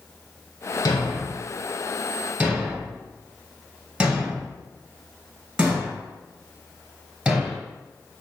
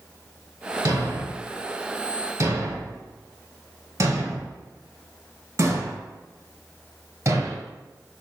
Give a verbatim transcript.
(no speech)